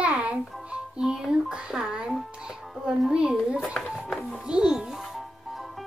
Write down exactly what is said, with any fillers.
Then you can remove these